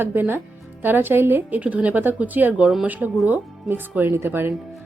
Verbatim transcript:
থাকবে না, তারা চাইলে একটু ধনেপাতা কুচি আর গরম মশলা গুঁড়ো মিক্স করে নিতে পারেন।